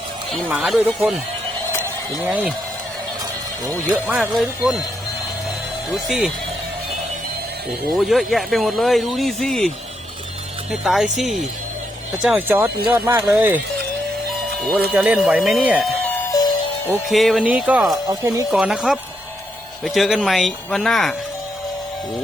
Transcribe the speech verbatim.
มีหมาด้วยทุกคนเป็นไงโอ้เยอะมากเลยทุกคนดูสิโอ้โหเยอะแยะไปหมดเลยดูนี่สิให้ตายสิพระเจ้าจอร์จมันยอดมากเลยโอ้เราจะเล่นไหวไหมเนี่ยโอเควันนี้ก็เอาแค่นี้ก่อนนะครับไปเจอกันใหม่วันหน้า